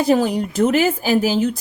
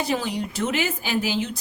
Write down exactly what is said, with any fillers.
Imagine when you do this and then you